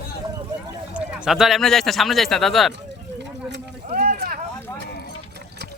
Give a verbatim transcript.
দাদর এমনি যাইস না, সামনে যাইস না দাদর।